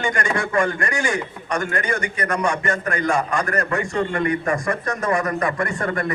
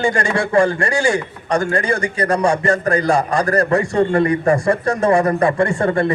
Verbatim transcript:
ನಡಿಬೇಕು, ಅಲ್ಲಿ ನಡೀಲಿ, ಅದು ನಡೆಯೋದಕ್ಕೆ ನಮ್ಮ ಅಭ್ಯಂತರ ಇಲ್ಲ. ಆದ್ರೆ ಮೈಸೂರಿನಲ್ಲಿ ಇಂಥ ಸ್ವಚ್ಛಂದವಾದಂತಹ ಪರಿಸರದಲ್ಲಿ